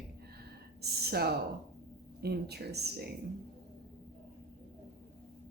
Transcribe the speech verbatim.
So interesting.